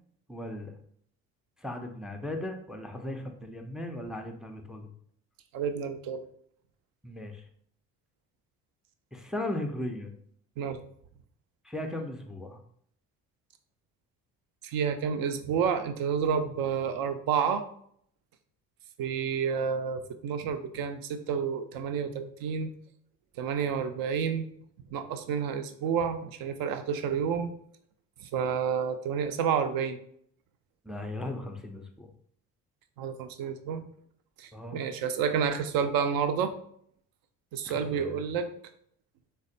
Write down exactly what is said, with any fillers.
ولا سعد بن عبادة ولا حذيفة بن اليمان ولا علي بن أبي طالب؟ علي بن أبي طالب. ماشي. السنة الهجرية نعم. فيها كم أسبوع؟ فيها كم أسبوع؟ أنت تضرب آه، أربعة في آه، في اتناشر بكام؟ ستة وتمانية وتلاتين، تمانية وأربعين، نقص منها أسبوع عشان يفرق حداشر يوم، ف تمانية سبعة وأربعين. لا، هي واحد وخمسين أسبوع. واحد وخمسين أسبوع. اه. ماشي، هسألك أنا آخر سؤال بقى النهاردة. السؤال بيقول لك